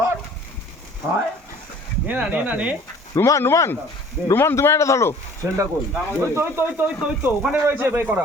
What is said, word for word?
রুমান রুমান রুমান তুমি এটা ধরো ওখানে রয়েছে